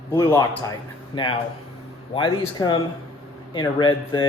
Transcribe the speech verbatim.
Blue Loctite. Now, why these come in a red thing?